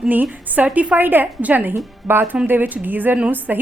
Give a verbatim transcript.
ਨੀ ਸਰਟੀਫਾਈਡ ਹੈ ਜਾਂ ਨਹੀਂ, ਬਾਥਰੂਮ ਦੇ ਵਿੱਚ ਗੀਜ਼ਰ ਨੂੰ ਸਹੀ